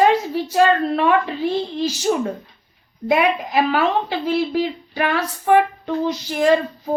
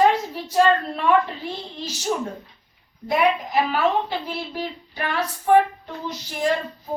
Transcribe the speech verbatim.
shares which are not reissued, that amount will be transferred to share